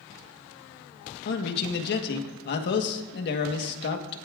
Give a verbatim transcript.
On reaching the jetty, Athos and Aramis stopped